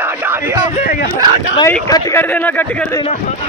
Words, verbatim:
भाई कट कर देना, कट कर देना।